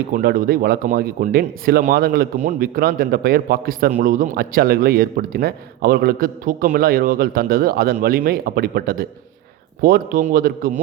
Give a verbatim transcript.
கொண்டாடுவதை வழக்கமாகி கொண்டேன். சில மாதங்களுக்கு முன் விக்ராந்த் என்ற பெயர் பாகிஸ்தான் முழுவதும் அச்ச அலைகளை ஏற்படுத்தின. அவர்களுக்கு தூக்கமில்லா இரவுகள் தந்தது. அதன் வலிமை அப்படிப்பட்டது. போர் துவங்குவதற்கு முன்